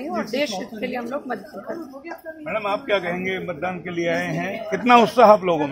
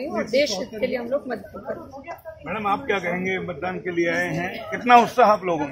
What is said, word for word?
और देश हित के लिए हम लोग मतदान करें। मैडम, आप क्या कहेंगे? मतदान के लिए आए हैं, कितना उत्साह आप लोगों में?